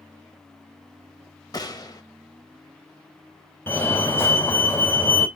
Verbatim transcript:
(no speech)